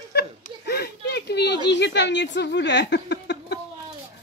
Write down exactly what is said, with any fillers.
Jak vědí, že tam něco bude.